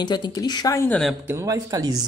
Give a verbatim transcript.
A gente vai ter que lixar ainda, né? Porque não vai ficar lisinho.